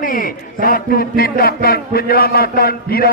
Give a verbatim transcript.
Satu tindakan penyelamatan tidak